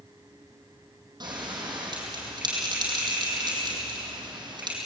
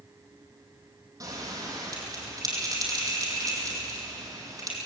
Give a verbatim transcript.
(no speech)